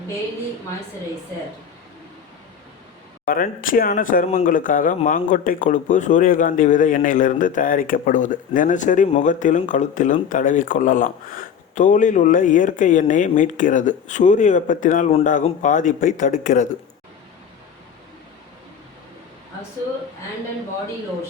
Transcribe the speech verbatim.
Daily moisturiser. வறட்சியான சருமங்களுக்காக மாங்கொட்டை கொழுப்பு சூரியகாந்தி விதை எண்ணெயிலிருந்து தயாரிக்கப்படுவது. தினசரி முகத்திலும் கழுத்திலும் தடவிக்கொள்ளலாம். தோலில் உள்ள இயற்கை எண்ணெயை மீட்கிறது. சூரிய வெப்பத்தினால் உண்டாகும் பாதிப்பை தடுக்கிறது. Azure hand and body lotion.